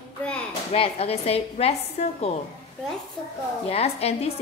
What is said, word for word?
Red. Red. Okay, say red circle. Red circle. Yes, and this